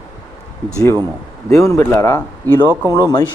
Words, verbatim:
జీవము. దేవుని బిడ్డలారా, ఈ లోకంలో మనిషి